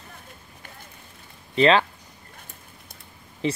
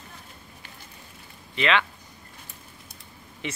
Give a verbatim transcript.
Yeah.